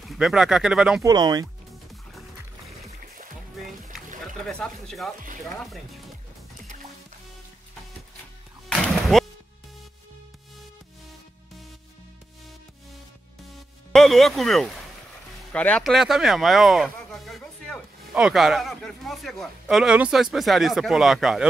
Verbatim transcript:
Vem pra cá que ele vai dar um pulão, hein? Vamos ver, hein? Quero atravessar pra você chegar, chegar lá na frente. Ô, ô louco, meu! O cara é atleta mesmo, aí ó. Eu quero ver você, ué. Ô, cara. Não, não, quero filmar você agora. Eu, eu não sou especialista não, polar, ver. cara. Eu